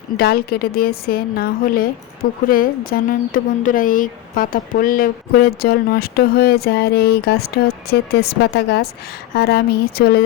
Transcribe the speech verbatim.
ডাল কেটে দিয়েছে, না হলে পুকুরে জানেন তো বন্ধুরা এই পাতা পড়লে পুকুরের জল নষ্ট হয়ে যায়। আর এই গাছটা হচ্ছে তেজপাতা গাছ। আর আমি চলে